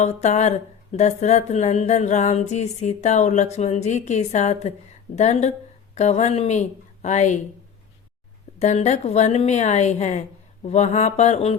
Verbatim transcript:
अवतार दशरथ नंदन राम जी सीता और लक्ष्मण जी के साथ दंडक वन में आए दंडक वन में आए हैं। वहां पर उन